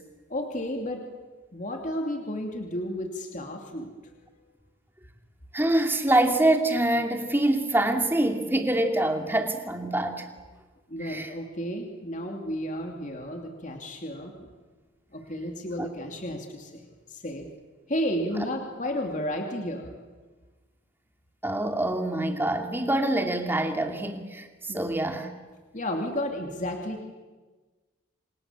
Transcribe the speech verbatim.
Okay, but what are we going to do with star fruit? Huh, slice it and feel fancy. Figure it out. That's the fun part. Well, okay, now we are here, the cashier. Okay, let's see what the cashier has to say. Say, hey, you have quite a variety here. Oh, oh my God. We got a little carried away. So, yeah. Yeah, we got exactly